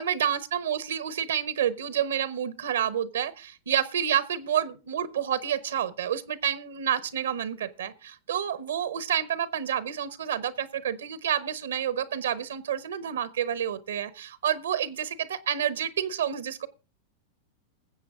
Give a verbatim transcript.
मैं डांस ना मोस्टली उसी टाइम ही करती हूँ जब मेरा मूड खराब होता है या फिर या फिर मूड मूड बहुत ही अच्छा होता है, उसमें टाइम नाचने का मन करता है। तो वो उस टाइम पे मैं पंजाबी सॉन्ग्स को ज़्यादा प्रेफ़र करती हूँ क्योंकि आपने सुना ही होगा पंजाबी सॉन्ग थोड़े से ना धमाके वाले होते हैं और वो एक जैसे कहते हैं एनर्जेटिक सॉन्ग्स जिसको